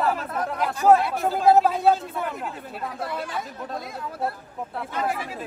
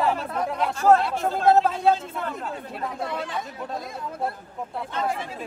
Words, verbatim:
একশো মিটারের বাইরে আছি স্যার।